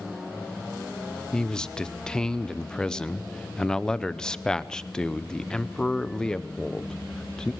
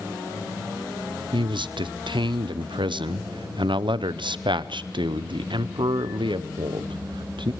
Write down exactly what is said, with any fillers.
He was detained in prison, and a letter dispatched to the Emperor Leopold to